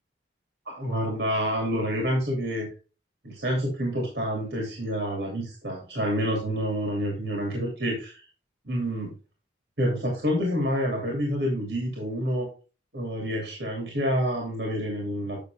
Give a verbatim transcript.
Ma guarda, allora io penso che il senso più importante sia la vista, cioè almeno secondo la mia opinione, anche perché, mhmm, per far fronte semmai alla perdita dell'udito uno, uhm, riesce anche a, mhmm, avere nella